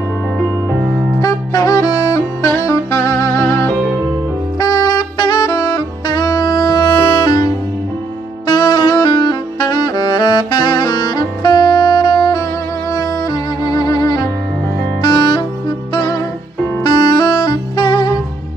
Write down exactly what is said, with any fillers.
(no speech)